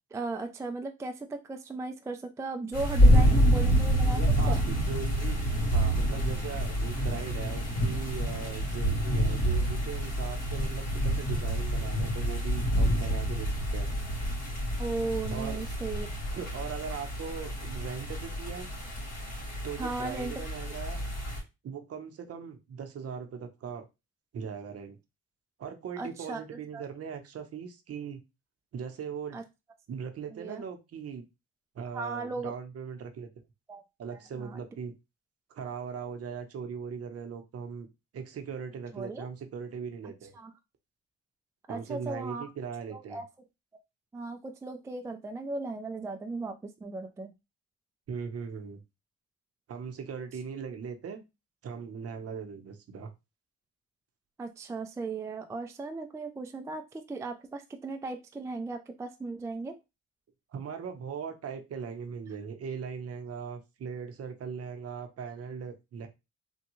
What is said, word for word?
अ, अच्छा मतलब कैसे तक कस्टमाइज़ कर सकते हो आप? जो ह डिज़ाइन हम बोलेंगे वो बना मतलब सकते हो? आपकी ज्वेलरी, हाँ, मतलब जैसे एक ब्राइड है उसकी अ, ज्वेलरी है जो जिसके हिसाब से मतलब कि कैसे डिज़ाइन बनाना है तो वो भी हम बना के दे सकते हैं। ओह! और नहीं सही है। और अगर आपको रेंट पे चाहिए तो जो हाँ, ब्राइड रेंट में लहंगा है वो कम से कम दस हज़ार रुपए तक का जाएगा रेंट। और कोई अच्छा डिपॉज़िट भी नहीं दस हज़ार करने एक्स्ट्रा फीस की जैसे वो अच्छा रख लेते हैं सही ना है। लोग कि अ, हाँ, लोग डाउन पेमेंट रख लेते हैं अलग से हाँ, मतलब कि खराब-वराब हो जाए या चोरी-वोरी कर रहे हैं लोग तो हम एक सिक्योरिटी रख लेते हैं, चोरी? हम सिक्योरिटी भी नहीं लेते हैं। अच्छा। हम अच्छा, सिर्फ अच्छा, लहंगे वहाँ की कुछ किराया लेते लोग हैं। ऐसे हाँ, कुछ लोग क्या करते हैं ना कि वो लहंगा ले जाते हैं फिर वापस नहीं करते। हुँ, हुँ, हुँ। हम सिक्योरिटी नहीं ले लेते, हम लहंगा दे देते हैं सीधा। अच्छा, सही है। और सर मेरे को ये पूछना था आपके कि आपके पास कितने टाइप्स के लहंगे आपके पास मिल जाएँगे? हमारे पास बहुत टाइप के लहंगे मिल जाएँगे, ए line lehenga, flared circle lehenga, panelled लह